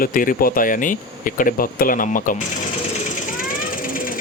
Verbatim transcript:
తీరిపోతాయని ఇక్కడి భక్తుల నమ్మకం.